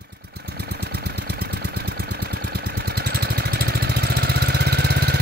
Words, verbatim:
(no speech)